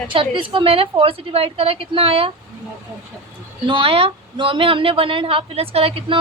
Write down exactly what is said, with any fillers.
छत्तीस को मैंने फोर से डिवाइड करा, कितना आया? नौ आया। नौ में हमने वन एंड हाफ प्लस करा, कितना?